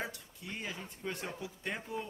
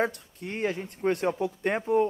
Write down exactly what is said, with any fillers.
Que a gente se conheceu há pouco tempo.